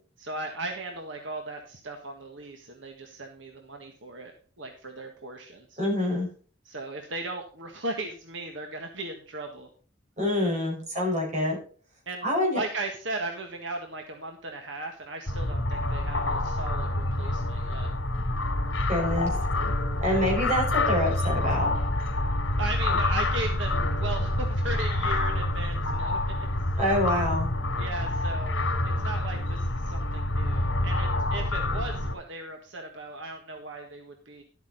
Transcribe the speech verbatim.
So I, I handle like all that stuff on the lease, and they just send me the money for it, like for their portions. Mm-hmm. So if they don't replace me, they're gonna be in trouble. Mm, sounds like it. And I would... like I said, I'm moving out in like a month and a half, and I still don't think they have a solid replacement yet. Goodness. And maybe that's what they're upset about. I mean, I gave them well over a year in advance notice. Oh, wow. Yeah, so it's not like this is something new. And it, if it was what they were upset about, I don't know why they would be